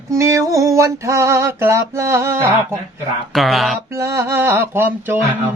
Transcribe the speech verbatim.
นิ้ววันทากราบลากราบลาความจน